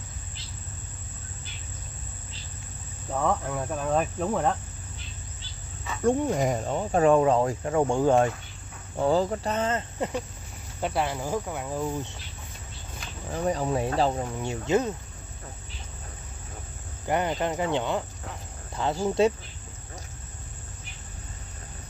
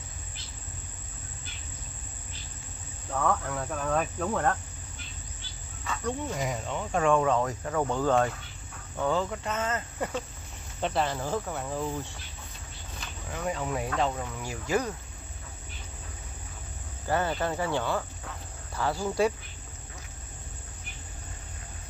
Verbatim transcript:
Đó, ăn rồi các bạn ơi, đúng rồi đó. Đúng nè, đó, cá rô rồi, cá rô bự rồi. Ồ, cá tra. Cá tra nữa các bạn ơi. Đó, mấy ông này ở đâu mà nhiều chứ. Cá, cá, cá nhỏ. Thả xuống tiếp.